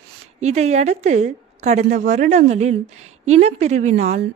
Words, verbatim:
இதையடுத்து கடந்த வருடங்களில் இனப்பிரிவினால்